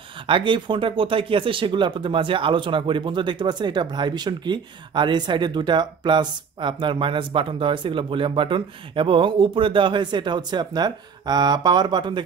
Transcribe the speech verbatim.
আগে এই ফোনটা কোথায় কি আছে সেগুলো আপনাদের মাঝে আলোচনা করি। বন্ধুরা দেখতে পাচ্ছেন এটা ভাইব্রেশন কি, আর এই সাইডে দুইটা প্লাস আপনার মাইনাস বাটন দেওয়া হয়েছে, এগুলো ভলিউম বাটন, এবং উপরে দেওয়া হয়েছে এটা হচ্ছে আপনার পাওয়ার বাটন।